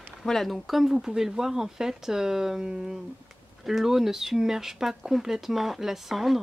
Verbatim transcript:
Voilà, donc comme vous pouvez le voir en fait, euh, l'eau ne submerge pas complètement la cendre.